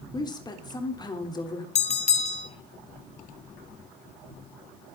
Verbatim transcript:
We've spent some pounds over